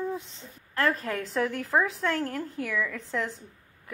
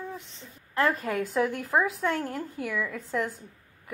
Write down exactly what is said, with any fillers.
Okay, so the first thing in here, it says